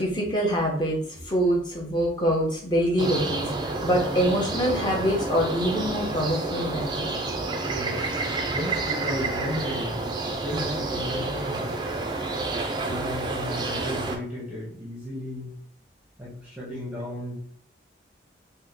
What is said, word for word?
Physical habits, foods, workouts, daily routines, but emotional habits are even more powerful than that. uh, get irritated easily, like shutting down